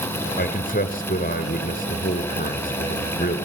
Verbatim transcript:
I confess that I witnessed the whole occurrence, really.